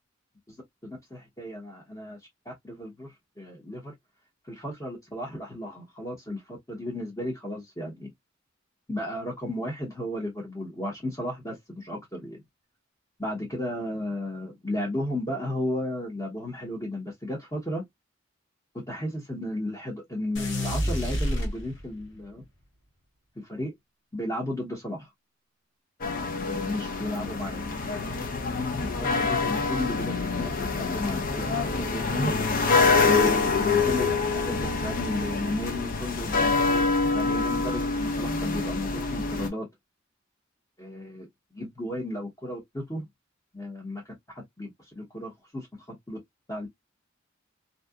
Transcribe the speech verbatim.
بالضبط نفس الحكاية، أنا أنا شجّعت ليفربول في ليفر في الفترة اللي صلاح راح لها، خلاص الفترة دي بالنسبة لي خلاص يعني بقى رقم واحد هو ليفربول، وعشان صلاح بس مش أكتر يعني. بعد كده لعبهم بقى هو لعبهم حلو جدًا، بس جات فترة كنت حاسس إن الحض إن العشر لعيبة اللي موجودين في ال في الفريق بيلعبوا ضد صلاح، مش بيلعبوا معاه. الفترة دي كان كله كده بيتنافس قبل ما الدفاع كله ينهار، وكل الحاجات بتتعمل لنونو كله بتتعمل لمدرب إن صلاح كان بيبقى موجود في انفرادات، آآ يجيب جوان لو الكورة وصلته، آآ ما كانش حد بيبص للكورة خصوصًا خط الوسط بتاع